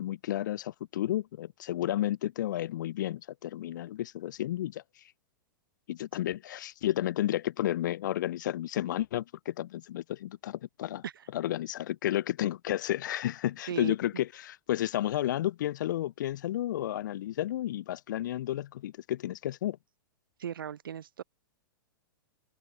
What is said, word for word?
muy claras a futuro, eh, seguramente te va a ir muy bien. O sea, termina lo que estás haciendo y ya. Y yo también, yo también tendría que ponerme a organizar mi semana porque también se me está haciendo tarde para, para organizar qué es lo que tengo que hacer. Entonces yo Sí. creo que pues estamos hablando, piénsalo, piénsalo, analízalo y vas planeando las cositas que tienes que hacer. Sí, Raúl, tienes